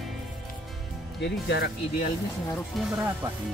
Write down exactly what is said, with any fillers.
Jadi jarak idealnya seharusnya berapa sih?